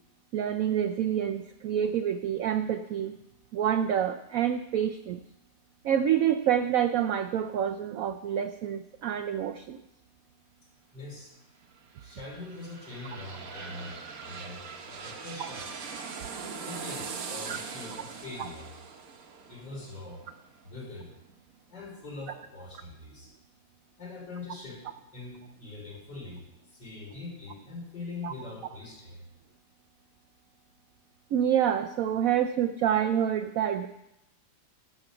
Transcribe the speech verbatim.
learning resilience, creativity, empathy, wonder, and patience. Every day felt like a microcosm of lessons and emotions. Yes, childhood was a training ground for learning, love, and exploration. Nothing uh, feared failure. It was raw, vivid, and full of opportunities. An apprenticeship in living fully, seeing deeply, and feeling without restraint. Yeah, so here's your childhood that